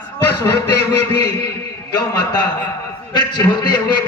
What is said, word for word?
पशु होते हुए भी गौ माता, वृक्ष होते हुए